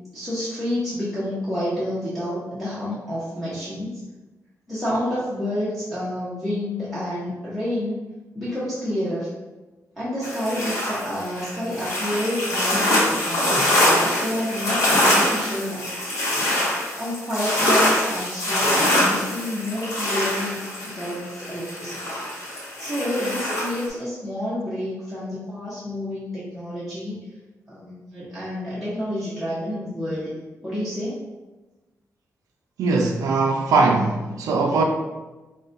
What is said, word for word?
So streets become quieter without the hum of machines. The sound of birds, uh, wind, and rain becomes clearer, and the sky bec- uh, sky appears lighter because uh, there are no artificial lights, and fireflies and stars can see more clearly without electricity. So this creates a small break from the fast moving technology um, and technology driven world. What do you say? Yes, uh, fine. So about